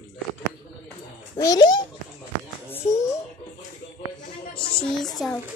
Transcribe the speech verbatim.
Really? See? She's so